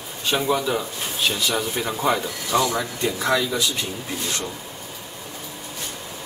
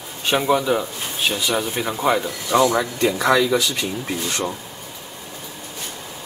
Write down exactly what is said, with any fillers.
相关的显示还是非常快的。然后我们来点开一个视频，比如说。